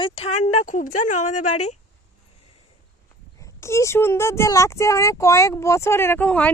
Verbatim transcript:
ঠান্ডা খুব জানো আমাদের বাড়ি। কি সুন্দর যে লাগছে, মানে কয়েক বছর এরকম হয়